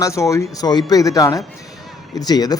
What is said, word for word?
സോയ് സോയിപ്പ് ചെയ്തിട്ടാണ് ഇത് ചെയ്യുന്നത്.